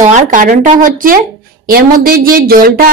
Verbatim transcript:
নেওয়ার কারণটা হচ্ছে এর মধ্যে যে জলটা